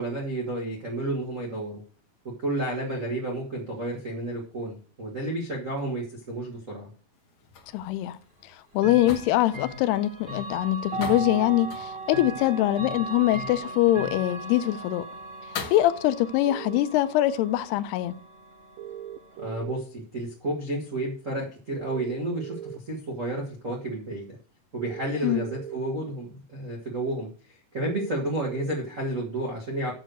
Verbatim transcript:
العلماء يقدروا يكملوا إن هم يدوروا، وكل علامة غريبة ممكن تغير فهمنا للكون، وده اللي بيشجعهم ما يستسلموش بسرعة. صحيح. والله أنا نفسي أعرف أكتر عن التكن- عن التكنولوجيا، يعني إيه اللي بتساعد العلماء إن هم يكتشفوا آه، جديد في الفضاء. إيه أكتر تقنية حديثة فرقت في البحث عن حياة؟ آه، بصي تلسكوب جيمس ويب فرق كتير قوي لأنه بيشوف تفاصيل صغيرة في الكواكب البعيدة، وبيحلل مم. الغازات في وجودهم آه، في جوهم. كمان بيستخدموا أجهزة بتحلل الضوء عشان